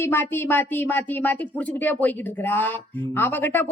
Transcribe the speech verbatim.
மாத்தி மாத்தி மாத்தி மாத்தி புடிச்சுக்கிட்டே போய்கிட்டு இருக்கிறா. அவகிட்ட